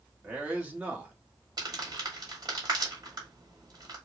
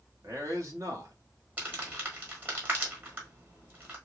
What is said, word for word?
There is not.